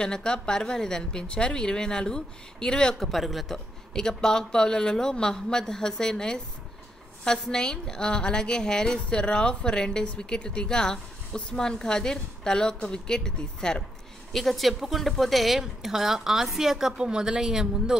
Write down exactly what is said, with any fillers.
కనుక పర్వాలేదు అనిపించారు ఇరవై నాలుగు ఇరవై ఒక్క పరుగులతో. ఇక పాక్ బౌలర్లలో మహమ్మద్ హసైన్ హస్నైన్ అలాగే హ్యారిస్ రాఫ్ రెండేసి వికెట్లు తీగా ఉస్మాన్ ఖాదిర్ తల ఒక్క వికెట్ తీశారు. ఇక చెప్పుకుంటూ పోతే ఆసియా కప్ మొదలయ్యే ముందు